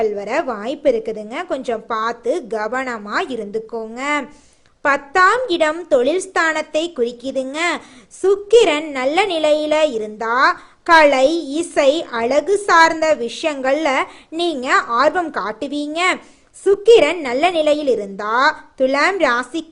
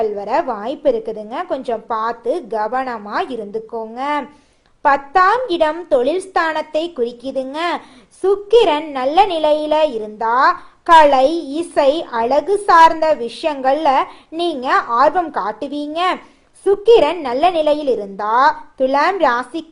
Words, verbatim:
வர வாய்ப்பு இருக்குதுங்க. கொஞ்சம் பார்த்து கவனமா இருந்துக்கோங்க. பத்தாம் இடம் தொழில் ஸ்தானத்தை குறிக்குதுங்க. சுக்கிரன் நல்ல நிலையில இருந்தா கலை, இசை, அழகு சார்ந்த விஷயங்கள்ல நீங்க ஆர்வம் காட்டுவீங்க. சுக்கிரன் நல்ல நிலையில் இருந்தா துலாம் ராசி